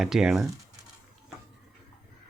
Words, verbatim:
ാണ്